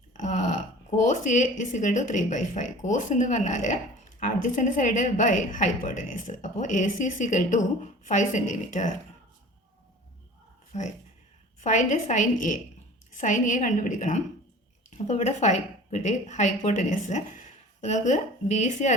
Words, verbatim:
Cos A is equal to three by five. Cos എന്ന് പറഞ്ഞാൽ adjacent side by hypotenuse. അപ്പോൾ A C is equal to five centimetre. Five ഫൈവിൻ്റെ sine A sine A കണ്ടുപിടിക്കണം. അപ്പോൾ ഇവിടെ five കിട്ടി hypotenuse. അപ്പോൾ നമുക്ക് ബി സി